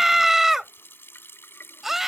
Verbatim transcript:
(no speech)